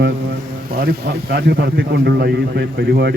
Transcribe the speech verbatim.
പാടി കാറ്റിൽ പറത്തിക്കൊണ്ടുള്ള ഈ പരിപാടി